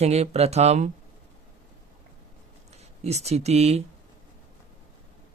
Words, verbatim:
देखेंगे प्रथम स्थिति